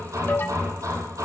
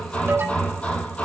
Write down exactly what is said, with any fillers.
(no speech)